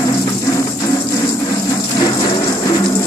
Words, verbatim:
(no speech)